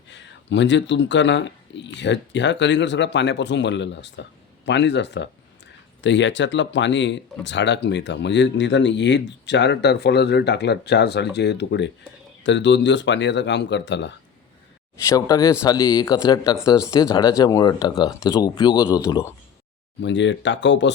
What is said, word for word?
म्हणजे तुमका ना ह्या ह्या कलिंगड सगळा पाण्यापासून बनलेला असता, पाणीच असता. तर ह्याच्यातलं पाणी झाडाक मिळतं. म्हणजे निदान हे चार टर्फाला जरी टाकला, चार सालीचे हे तुकडे, तरी दोन दिवस पाण्याचं काम करताला. शेवटाक हे साली कचऱ्यात टाकतस ते झाडाच्या मुळात टाका, त्याचा उपयोगच होतो. म्हणजे टाकाऊपासून